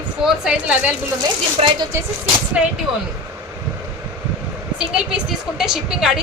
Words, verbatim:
Four సైజులు available ఉన్నాయి. దీని ప్రైస్ వచ్చేసి six ninety only. Single piece తీసుకుంటే షిప్పింగ్ అడి